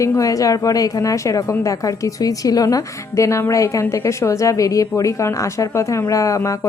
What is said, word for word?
হয়ে যাওয়ার পরে এখানে আর সেরকম দেখার কিছুই ছিল না। দেন আমরা এখান থেকে সোজা বেরিয়ে পড়ি, কারণ আসার পথে আমরা মা